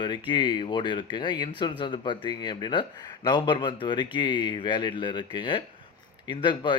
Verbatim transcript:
வரைக்கும் ஓடி இருக்குங்க. இன்சூரன்ஸ் வந்து பார்த்தீங்க அப்படின்னா நவம்பர் மந்த் வரைக்கும் வேலிடில் இருக்குங்க. இந்த ப